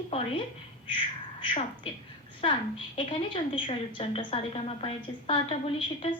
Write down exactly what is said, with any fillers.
পরের শব্দে সান, এখানে যন্ত্রের স্বরূপ যন্ত্র সারেগামাপা যে সাটা বলি সেটা